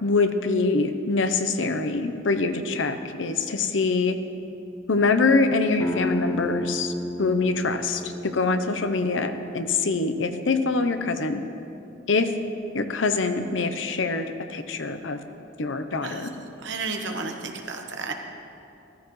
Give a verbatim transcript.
would be necessary for you to check is to see whomever, any of your family members whom you trust, to go on social media and see if they follow your cousin, if your cousin may have shared a picture of your daughter. Oh, I don't even want to think about that.